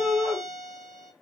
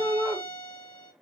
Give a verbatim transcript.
(no speech)